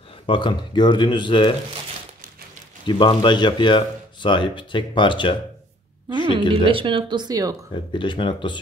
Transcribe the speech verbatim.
Bakın gördüğünüz üzere bir bandaj yapıya sahip, tek parça. Şu hmm, şekilde. Birleşme noktası yok. Evet, birleşme noktası